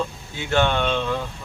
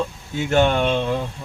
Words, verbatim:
ಈಗ